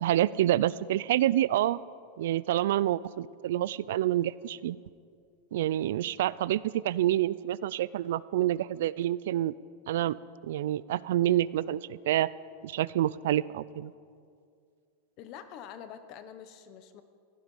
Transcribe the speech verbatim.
في حاجات كده، بس في الحاجة دي اه يعني طالما انا ما وصلتلهاش يبقى انا ما نجحتش فيها. يعني مش فا... طب انت فهميني، انت مثلا شايفة مفهوم النجاح ازاي؟ يمكن انا يعني افهم منك مثلا شايفاه بشكل مختلف او كده. لا انا بك انا مش مش